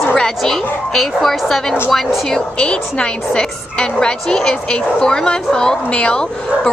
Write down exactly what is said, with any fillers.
Reggie, A four seven one two eight nine six, and Reggie is a four-month-old male